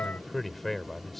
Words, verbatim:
pretty fair by this